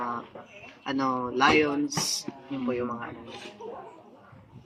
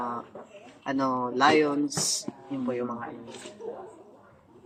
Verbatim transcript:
uh, ano, Lions, yun po yung mga ano.